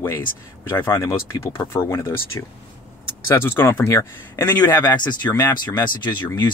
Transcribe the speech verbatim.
ways, which I find that most people prefer one of those two. So that's what's going on from here. And then you would have access to your maps, your messages, your music,